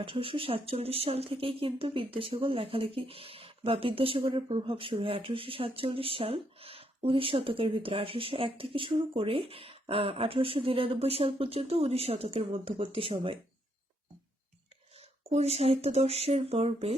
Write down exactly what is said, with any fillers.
আঠারোশো সাতচল্লিশ সাল থেকেই কিন্তু বিদ্যাসাগর লেখালেখি বা বিদ্যাসাগরের প্রভাব শুরু হয়। আঠারোশো সাতচল্লিশ সাল উনিশ শতকের ভিতরে আঠারোশো এক থেকে শুরু করে আহ আঠারোশো নিরানব্বই সাল পর্যন্ত উনিশ শতকের মধ্যবর্তী সময়। কোন সাহিত্য দর্শের মর্মে